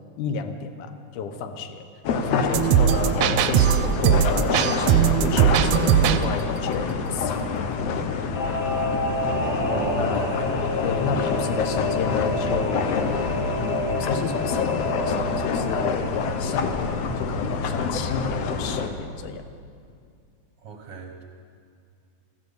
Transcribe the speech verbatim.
一两点吧就放学。那放学之后呢，我们就通过了学习，不学习的另外同学的思考。那平时的时间呢，就其实从四点开始，就是晚上，就可能晚上七点或十点这样。OK。